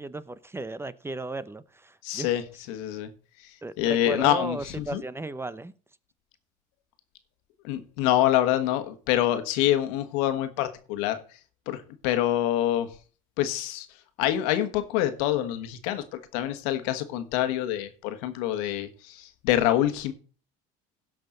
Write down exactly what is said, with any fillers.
entiendo porque de verdad quiero verlo. Yo Sí, sí, sí, sí. re- Eh, no, recuerdo ujú. situaciones iguales. N- No, la verdad no, pero sí, un, un jugador muy particular. Por- pero, pues, hay, hay un poco de todo en los mexicanos, porque también está el caso contrario de, por ejemplo, de, de Raúl Jiménez.